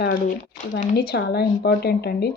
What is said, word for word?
తాడు ఇవన్నీ చాలా ఇంపార్టెంట్ అండి.